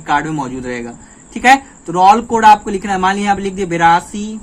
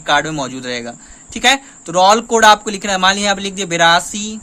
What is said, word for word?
Card में मौजूद रहेगा। ठीक है, तो रोल कोड आपको लिखना है। मान लीजिए आप लिख दिए बिरासी